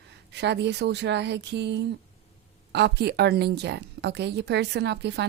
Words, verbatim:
शायद ये सोच रहा है कि आपकी अर्निंग क्या है। ओके, ये पर्सन आपके